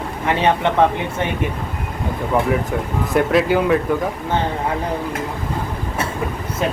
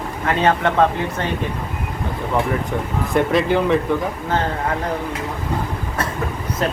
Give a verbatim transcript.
आणि आपला पापलेटचा एक येतो. अच्छा, पापलेटचा सेपरेटली येऊन भेटतो का? नाही, आलं